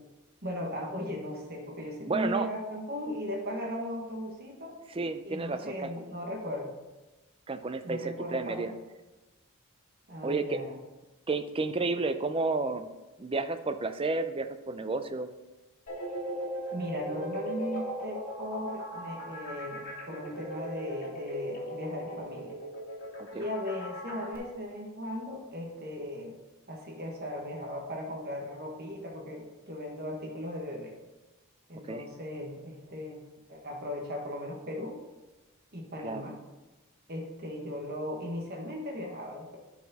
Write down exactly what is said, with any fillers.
Bueno, ah, oye, no sé, porque yo siempre Bueno, me voy a no, Cancún y después agarramos otro busito sí, y tienes no razón, sé, Cancún, no recuerdo, Cancún está ahí no cerquita de recuerdo Mérida. más. Ah, Oye, ya. qué, qué, qué increíble, cómo viajas por placer, viajas por negocio. Mira, normalmente por, ne- eh, por un tema de eh, viajar en familia. Ok, Y a veces, a veces, de vez en cuando, este, así, o sea, viajaba para comprar ropita, porque yo vendo artículos de bebé. ok, Entonces, este, aprovechaba por lo menos Perú y claro. Panamá. Este, yo lo, inicialmente viajaba, pues.